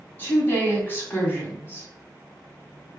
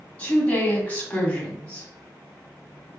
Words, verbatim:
two-day excursions